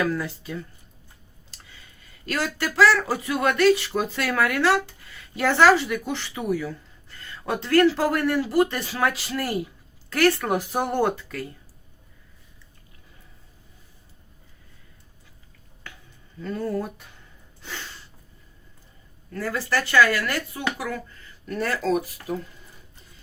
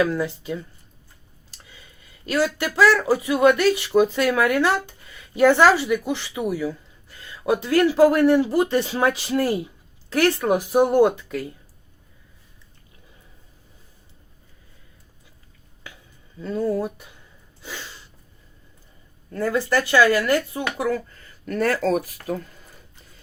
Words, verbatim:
ємності. І от тепер оцю водичку, оцей маринад я завжди куштую. От він повинен бути смачний, кисло-солодкий. Ну от. Не вистачає ні цукру, ні оцту.